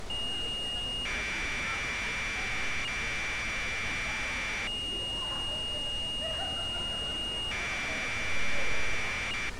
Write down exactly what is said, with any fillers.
(no speech)